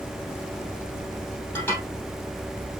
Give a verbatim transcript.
(no speech)